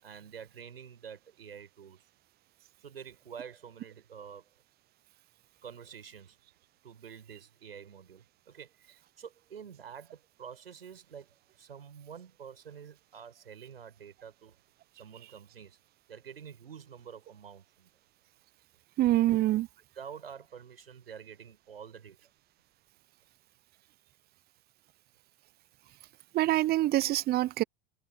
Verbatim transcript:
and they are training that A I tools. So they require so many uh, conversations to build this A I module. Okay, so in that the process is like some one person is are selling our data to someone companies. They are getting a huge number of amount from them Hmm. without our permission. They are getting all the data. But I think this is not